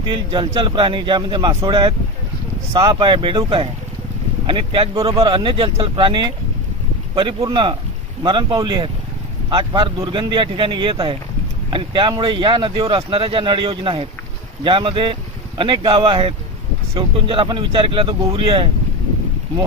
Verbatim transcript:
तील जलचर प्राणी ज्यामध्ये मासोळ्या आहेत, साप आहे, बेडूक आहे आणि त्याचबरोबर अन्य जलचर प्राणी परिपूर्ण मरण पावली आहेत। आज फार दुर्गंधी या ठिकाणी येत आहे आणि त्यामुळे या नदीवर असणाऱ्या ज्या नळ योजना आहेत ज्यामध्ये अनेक गावं आहेत, शेवटून जर आपण विचार केला तर गोवरी आहे,